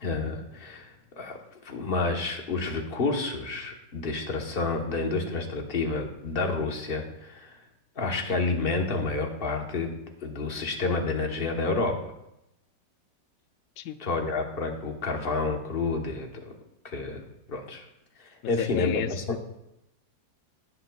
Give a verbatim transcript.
Eh, mas os recursos de extração da indústria extrativa da Rússia acho que alimentam a maior parte do sistema de energia da Europa. Sim. Só olhar para o carvão cru, de, de- que, pronto. Mas é, Enfim, a é esse. importação.